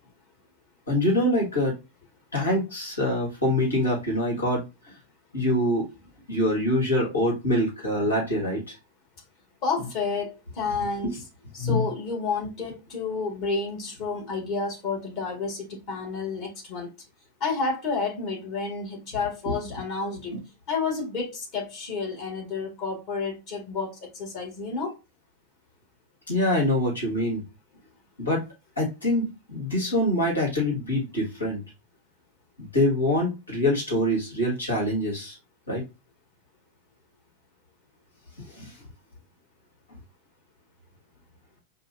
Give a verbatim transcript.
And you know, like, uh, thanks uh, for meeting up. You know, I got you your usual oat milk uh, latte, right? Perfect, thanks. So, you wanted to brainstorm ideas for the diversity panel next month. I have to admit, when H R first announced it, I was a bit skeptical. Another corporate checkbox exercise, you know? Yeah, I know what you mean. But I think this one might actually be different. They want real stories, real challenges, right?